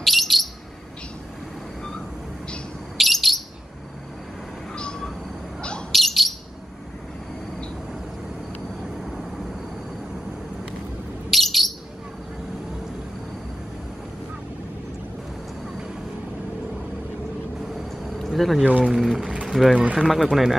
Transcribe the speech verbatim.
Rất là nhiều người mà thắc mắc về con này nữa.